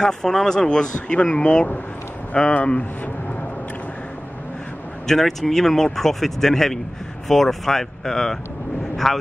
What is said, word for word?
have on Amazon was even more um, generating even more profit than having four or five uh, houses.